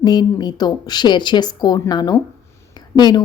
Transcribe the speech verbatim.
నేను మీతో షేర్ చేసుకుంటున్నాను. నేను